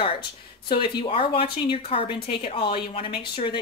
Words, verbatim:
starch. So if you are watching your carb intake at all, you want to make sure that